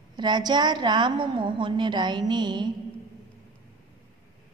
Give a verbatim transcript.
राजा राम मोहन राय ने